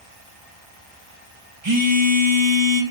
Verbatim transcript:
(no speech)